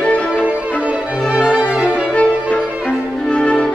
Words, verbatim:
(no speech)